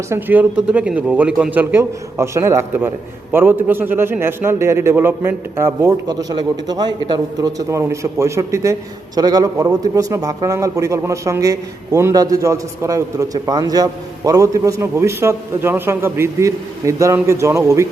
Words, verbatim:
Percent sure উত্তর দেবে, কিন্তু ভৌগোলিক অঞ্চলকেও অপশানে রাখতে পারে। পরবর্তী প্রশ্ন চলে আসি, ন্যাশনাল ডেয়ারি ডেভেলপমেন্ট বোর্ড কত সালে গঠিত হয়? এটার উত্তর হচ্ছে তোমার উনিশশো পঁয়ষট্টিতে চলে গেল। পরবর্তী প্রশ্ন, ভাকরানাঙ্গাল পরিকল্পনার সঙ্গে কোন রাজ্যে জলসেচ করা হয়? উত্তর হচ্ছে পাঞ্জাব। পরবর্তী প্রশ্ন, ভবিষ্যৎ জনসংখ্যা বৃদ্ধির নির্ধারণকে জন অভিজ্ঞ